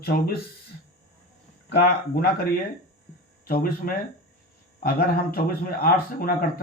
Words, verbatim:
चौबीस का गुना करिए। चौबीस में अगर हम चौबीस में आठ से गुना करते